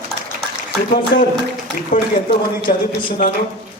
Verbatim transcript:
Super sir, ఇప్పటికి ఎంతో మందికి చదివిస్తున్నాను.